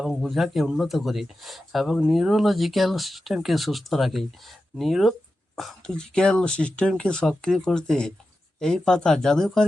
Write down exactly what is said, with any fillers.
এবং বোঝাকে উন্নত করে এবং নিউরোলজিক্যাল সিস্টেমকে সুস্থ রাখে। নিউরোলজিক্যাল সিস্টেমকে সক্রিয় করতে এই পাতা জাদুকরী